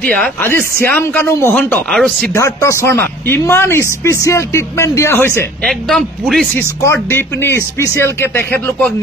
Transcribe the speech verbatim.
এতিয়া আজি শ্যাম কানু মহন্ত আৰু সিদ্ধাৰ্থ শৰ্মা ইমান স্পেচিয়েল ট্ৰিটমেণ্ট দিয়া হৈছে একদম পুলিচ স্কট দি পিনি স্পেচিয়েল কে তেখেত লোকক